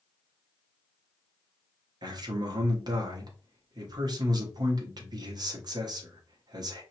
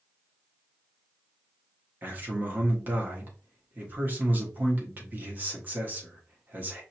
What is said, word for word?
After Muhammad died, a person was appointed to be his successor as